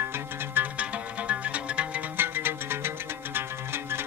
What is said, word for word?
(no speech)